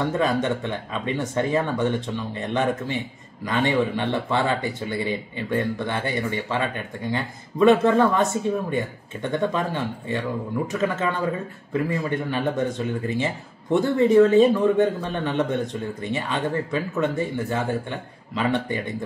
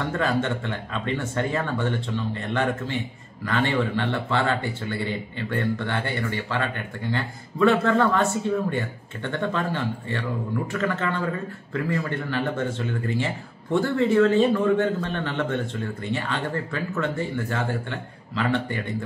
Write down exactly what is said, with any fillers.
சந்திர அந்தரத்தில் அப்படின்னு சரியான பதிலை சொன்னவங்க எல்லாருக்குமே நானே ஒரு நல்ல பாராட்டை சொல்லுகிறேன் என்பதாக என்னுடைய பாராட்டை எடுத்துக்கோங்க. இவ்வளோ பேர்லாம் வாசிக்கவே முடியாது. கிட்டத்தட்ட பாருங்கள், நூற்றுக்கணக்கானவர்கள் பிரீமியம் வடிவில் நல்ல பதில் சொல்லியிருக்கிறீங்க. பொது வீடியோவிலேயே நூறு பேருக்கு மேலே நல்ல பதில் சொல்லியிருக்கிறீங்க. ஆகவே பெண் குழந்தை இந்த ஜாதகத்தில் மரணத்தை அடைந்து